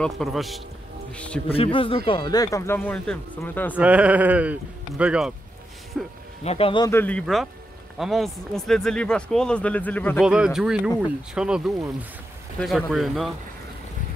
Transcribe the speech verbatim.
pour vache. Je suis plus de quoi? Là, comme la moitié, ça m'intéresse. Hey, big up. Donc, on de Libra. On se l'a dit Libra School, on se l'a dit Libra. Voilà, Joey nous, je connais deux. C'est quoi?